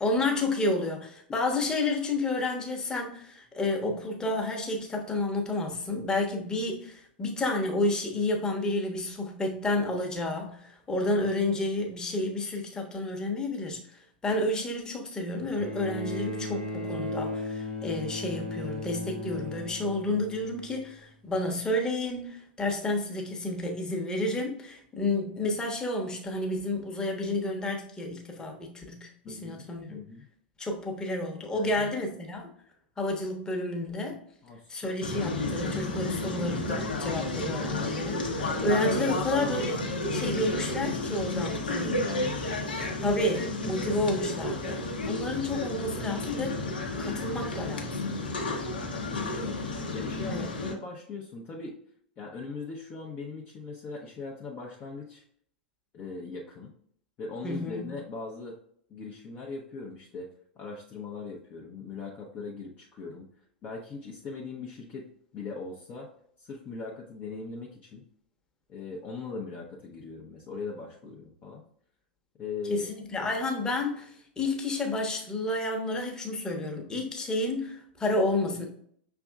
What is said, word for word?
Onlar çok iyi oluyor. Bazı şeyleri çünkü öğrenciye sen e, okulda her şeyi kitaptan anlatamazsın. Belki bir bir tane o işi iyi yapan biriyle bir sohbetten alacağı, oradan öğreneceği bir şeyi bir sürü kitaptan öğrenemeyebilir. Ben öyle şeyleri çok seviyorum. Öğre- Öğrencilerimi çok bu konuda e, şey yapıyorum, destekliyorum. Böyle bir şey olduğunda diyorum ki bana söyleyin. Dersten size kesinlikle izin veririm. M- Mesela şey olmuştu hani bizim uzaya birini gönderdik ya ilk defa bir Türk Hı ismini hı. Hı hatırlamıyorum. hı. Çok popüler oldu. O geldi Evet. mesela havacılık bölümünde Aa, süper. söyleşi yaptı. Çocukların sorularına cevapları öğrencilerin. Öğrenciler o kadar böyle şey görmüşler ki oradan. Tabii motive olmuşlardı. Bunların çok olması lazım ve katılmak da lazım. Katılıyorum. Ya iş Evet. hayatına başlıyorsun. Tabii yani önümüzde şu an benim için mesela iş hayatına başlangıç e, yakın ve Hı onun hı. üzerine bazı girişimler yapıyorum işte araştırmalar yapıyorum, mülakatlara girip çıkıyorum. Belki hiç istemediğim bir şirket bile olsa sırf mülakatı deneyimlemek için e, onunla da mülakata giriyorum mesela oraya da başvuruyorum falan. E, Kesinlikle. Ayhan ben ilk işe başlayanlara hep şunu söylüyorum. İlk şeyin para olmasın.